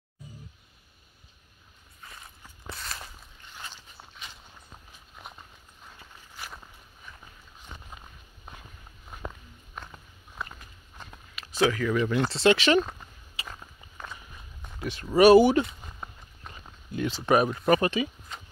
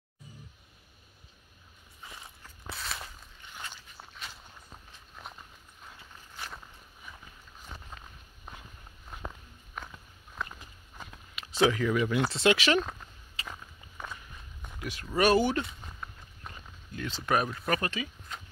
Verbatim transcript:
So here we have an intersection. This road leads to private property.